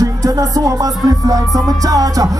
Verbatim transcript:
Spring ten a sober split like some charger.